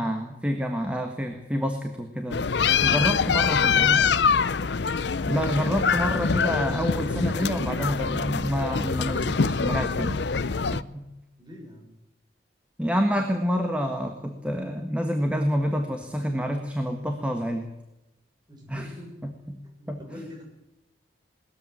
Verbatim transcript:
في جامعة آه في في باسكت وكده. جربت مرة كده. لا أنا جربت مرة كده أول سنة كده وبعدها ما ما يا عم آخر مرة كنت نازل بجزمة بيضة اتوسخت معرفتش أنضفها زعلت.